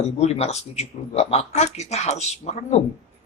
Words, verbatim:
dua ribu lima ratus tujuh puluh dua, maka kita harus merenung